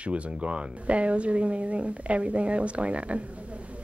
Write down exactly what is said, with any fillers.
she wasn't gone. That it was really amazing, everything that was going on.